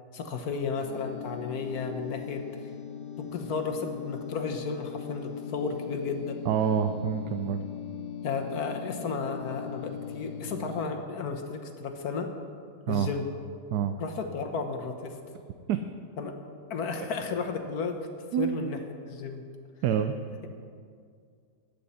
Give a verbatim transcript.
ثقافية مثلا، تعليمية، من ناحية ممكن تطور نفسك انك تروح الجيم، حرفيا ده تطور كبير جدا. اه ممكن برضه. يعني آه، اصلا انا انا بقالي كتير اصلا تعرف، انا انا مشترك اشتراك سنة في اه الجيم. اه رحت بتاع اربع مرات يا اسطى. انا انا اخر اخر واحدة كلها كنت تصوير من ناحية الجيم. اه